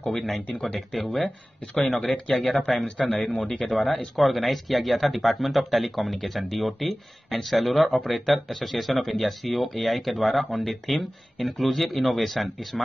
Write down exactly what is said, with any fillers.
Covid nineteen को देखते हुए इसको इनॉग्रेट किया गया था प्राइम मिनिस्टर नरेंद्र मोदी के द्वारा। इसको ऑर्गेनाइज किया गया था department of telecommunication DOT and cellular operator association of India COAI के द्वारा on the theme inclusive innovation